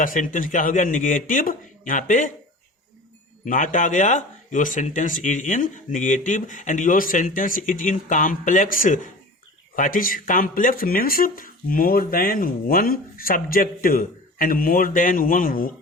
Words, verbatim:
Sentence क्या हो गया, निगेटिव, यहाँ पे नॉट आ गया, your sentence is in negative and your sentence is in complex. What is complex means more than one subject and more than one